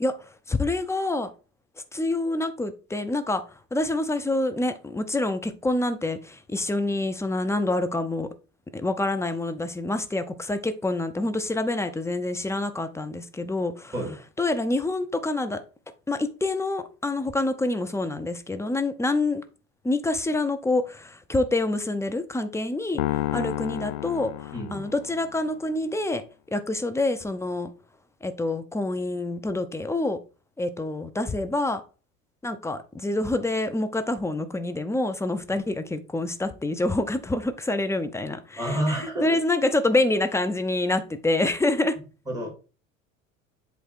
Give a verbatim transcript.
いや、それが必要なくって、なんか私も最初ね、もちろん結婚なんて一緒にそんな何度あるかもねわからないものだし、ましてや国際結婚なんて本当調べないと全然知らなかったんですけど、はい。どうやら日本とカナダ、まあ、一定の、あの他の国もそうなんですけど、何、何何かしらのこう協定を結んでる関係にある国だと、うあん。のどちらかの国で役所でその、えっと、婚姻届を、えっと、出せばなんか自動でもう片方の国でもそのふたりが結婚したっていう情報が登録されるみたいな、あとりあえずなんかちょっと便利な感じになってて あ、なるほど。